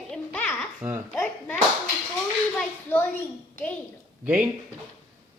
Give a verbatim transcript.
in math, uh. Earth mass will slowly by slowly gain. Gain?